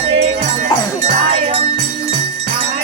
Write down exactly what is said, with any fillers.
(no speech)